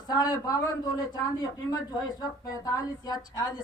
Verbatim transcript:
साढ़े बावन तोले चांदी कीमत जो है इस वक्त पैंतालीस या छियालीस